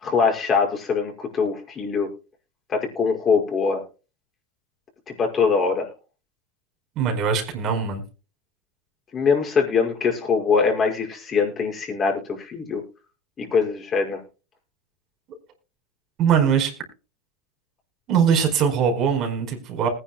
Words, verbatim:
relaxado sabendo que o teu filho está tipo com um robô tipo a toda hora? Mano, eu acho que não, mano. Mesmo sabendo que esse robô é mais eficiente a ensinar o teu filho e coisas do género. Mano, mas não deixa de ser um robô, mano. Tipo, há